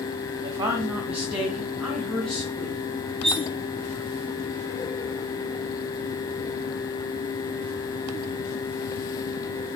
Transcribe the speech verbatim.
If I'm not mistaken, I heard a squeak.